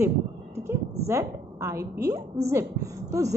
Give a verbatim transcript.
Zip, ठीक है, Z I P zip. तो